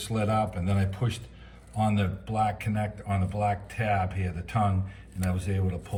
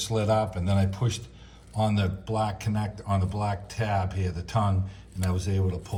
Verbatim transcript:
slid up, and then I pushed on the black connect, on the black tab here, the tongue, and I was able to pull